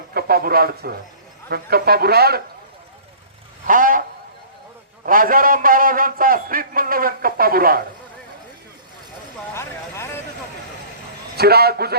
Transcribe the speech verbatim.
रंकप्पा बुराडचं रंकप्पा Burrard हा राजाराम महाराजांचा आश्रित म्हणलं रंकप्पा बुराड चिराग गुजर